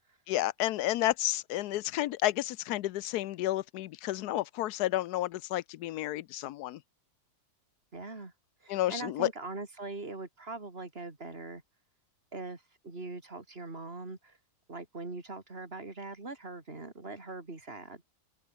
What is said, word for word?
Yeah, and and that's and it's kinda I guess it's kinda the same deal with me because no, of course, I don't know what it's like to be married to someone. Yeah. You know, sh And I like think honestly, it would probably go better if you talk to your mom, like when you talk to her about your dad, let her vent, let her be sad.